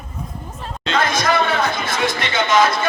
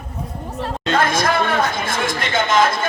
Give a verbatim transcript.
Swastika